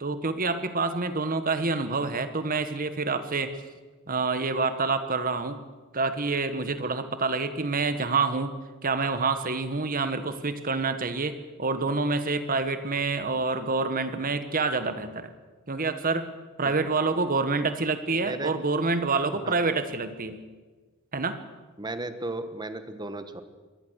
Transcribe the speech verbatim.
तो क्योंकि आपके पास में दोनों का ही अनुभव है, तो मैं इसलिए फिर आपसे अ, ये वार्तालाप कर रहा हूँ, ताकि ये मुझे थोड़ा सा पता लगे कि मैं जहाँ हूँ क्या मैं वहाँ सही हूँ, या मेरे को स्विच करना चाहिए, और दोनों में से प्राइवेट में और गवर्नमेंट में क्या ज़्यादा बेहतर है। क्योंकि अक्सर प्राइवेट वालों को गवर्नमेंट अच्छी लगती है मेरे और गवर्नमेंट वालों को हाँ, प्राइवेट अच्छी लगती है है ना। मैंने तो मैंने तो दोनों छोड़े।